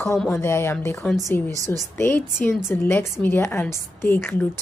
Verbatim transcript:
come on the I Am The Con series. So stay tuned to Lex Media and stay glued